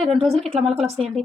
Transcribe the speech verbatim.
రెండు రోజులకి ఇట్లా మొలకలు వస్తాయండి.